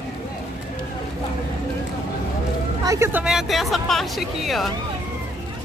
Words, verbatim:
Ai, que eu também tenho essa parte aqui, ó.